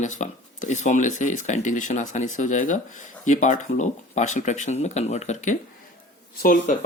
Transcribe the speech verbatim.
Minus one. तो इस फॉर्मूले से इसका इंटीग्रेशन आसानी से हो जाएगा। ये पार्ट हम लोग पार्शियल फ्रैक्शन में कन्वर्ट करके सोल्व कर